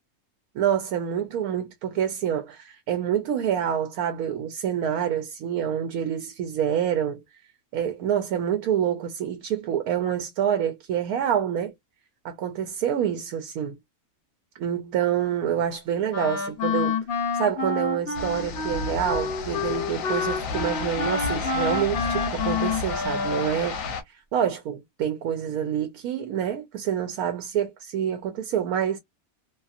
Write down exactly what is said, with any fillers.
Nossa, é muito, muito, porque assim, ó, é muito real, sabe? O cenário, assim, onde eles fizeram. É, nossa, é muito louco, assim. E, tipo, é uma história que é real, né? Aconteceu isso, assim. Então, eu acho bem legal, assim, quando eu. Sabe, quando é uma história que é real, que daí depois eu fico imaginando, nossa, isso realmente, tipo, aconteceu, sabe? Não é. Lógico, tem coisas ali que, né, você não sabe se, se aconteceu, mas.